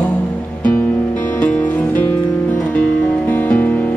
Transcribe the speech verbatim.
(no speech)